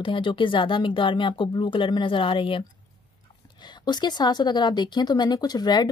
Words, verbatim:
हैं जो कि ज़्यादा मिकदार में आपको ब्लू कलर में नज़र आ रही है। उसके साथ साथ अगर आप देखें तो मैंने कुछ रेड